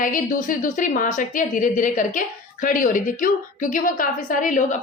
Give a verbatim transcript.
है कि दूसरी दूसरी महाशक्तियां धीरे धीरे करके खड़ी हो रही थी। क्यों? क्योंकि वो काफी सारे लोग